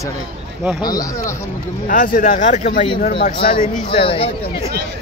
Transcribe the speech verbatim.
الله دې راحم کوي. اسې دا غر کمه نور مقصد یې نشته دی.